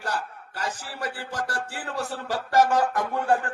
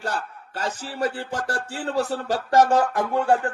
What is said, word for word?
काशीमध्ये पट तीन बसून भक्तांना अंघोळ घालतात.